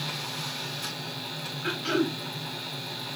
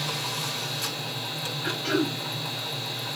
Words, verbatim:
(no speech)